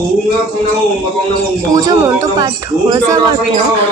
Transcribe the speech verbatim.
পুজো মন্ত্র পাঠ হয়ে যাওয়ার পর